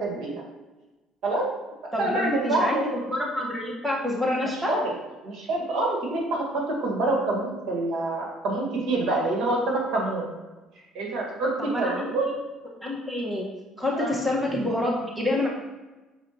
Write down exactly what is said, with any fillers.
تتبيلة، خلاص؟ طب أنا باعمل مش بقى عايزة كزبرة خضرا ينفع كزبرة مش ناشفة؟ شرط، مش شرط آه، أنتِ كده كده هتحطي كزبرة وكمون في ال كمون كتير بقى لإن هو السمك كمون، أنتِ هتحطي طب انا الكمون. عندي سؤال تاني، خلطة آه. السمك البهارات بتجيبيها من